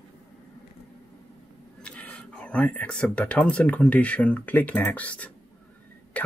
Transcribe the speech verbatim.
All right, accept the terms and condition, click next.